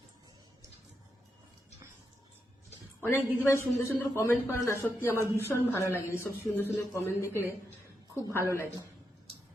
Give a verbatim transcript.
অনেক দিদিভাই সুন্দর সুন্দর কমেন্ট করো না, সত্যি আমার ভীষণ ভালো লাগে, এসব সুন্দর সুন্দর কমেন্ট দেখলে খুব ভালো লাগে।